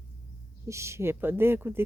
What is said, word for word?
І ще подекуди